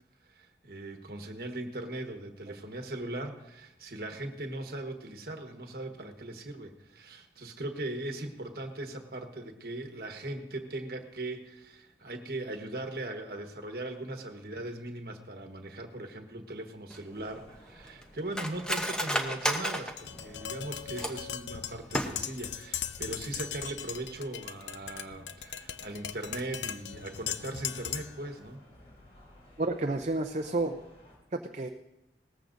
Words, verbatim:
eh, con señal de internet o de telefonía celular si la gente no sabe utilizarla, no sabe para qué le sirve. Entonces creo que es importante esa parte de que la gente tenga que, hay que ayudarle a, a desarrollar algunas habilidades mínimas para manejar, por ejemplo, un teléfono celular, que bueno, no tanto como las llamadas, porque digamos que eso es una parte sencilla, pero sí sacarle provecho a, al internet y a conectarse a internet, pues, ¿no? Ahora que mencionas eso, fíjate que